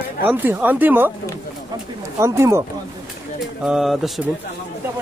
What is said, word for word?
अन्तिम अन्तिम हो अन्तिम हो दस बिन